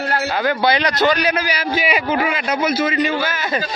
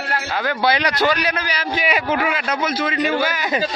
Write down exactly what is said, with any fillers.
अबे बैल चोरले ना बे आमचे कुठून का डबल चोरी नेऊ का